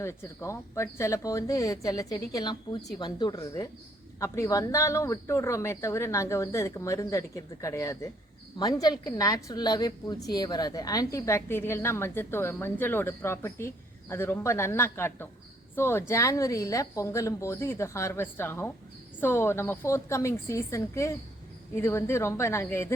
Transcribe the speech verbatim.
வச்சுருக்கோம். பட் சிலப்போ வந்து சில செடிக்கெல்லாம் பூச்சி வந்துடுறது. அப்படி வந்தாலும் விட்டு விடுறோமே தவிர நாங்கள் வந்து அதுக்கு மருந்து அடிக்கிறது கிடையாது. மஞ்சளுக்கு நேச்சுரலாகவே பூச்சியே வராது. ஆன்டி பாக்டீரியல்னால் மஞ்சத்தோ மஞ்சளோட ப்ராப்பர்ட்டி அது ரொம்ப நன்னா காட்டும். ஸோ ஜான்வரியில் பொங்கலும் போது இது ஹார்வெஸ்ட் ஆகும். ஸோ நம்ம ஃபோர்த் கம்மிங் சீசனுக்கு இது வந்து ரொம்ப நாங்கள் எதிர்